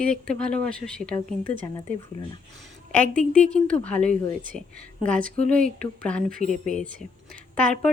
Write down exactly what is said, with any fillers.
দেখতে ভালোবাসো সেটাও কিন্তু জানাতে ভুলো না। একদিক দিয়ে কিন্তু ভালোই হয়েছে, গাছগুলো একটু প্রাণ ফিরে পেয়েছে। তারপর